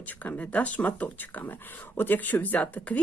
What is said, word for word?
да, шматочками. От якщо взяти квіт,